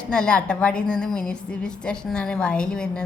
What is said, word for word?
സ്റ്റേഷനല്ല, അട്ടപ്പാടിയിൽ നിന്ന് mini civil station എന്നാണ് വായിൽ വരുന്നത്.